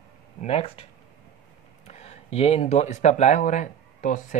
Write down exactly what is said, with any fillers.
next ये इन दो इस पे अप्लाई हो रहा है, तो